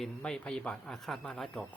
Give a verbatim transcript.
ไม่พยาบาทอาฆาตมาร้ายต่อ